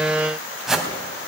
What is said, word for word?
(no speech)